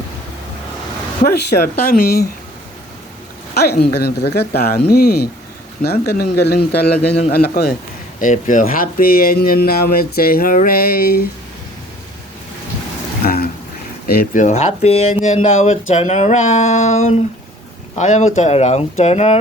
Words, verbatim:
Where's your tummy? Ay, ang galing talaga, tummy. Na, galing-galing talaga ng anak ko eh. If you're happy and you know it, say hooray. Ah. If you're happy and you know it, turn around. Ayaw mo turn around, turn around.